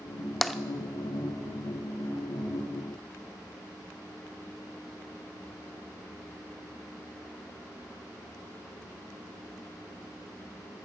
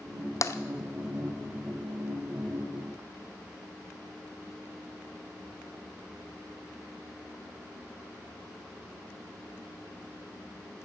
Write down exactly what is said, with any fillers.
(no speech)